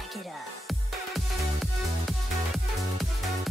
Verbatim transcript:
Pick it up.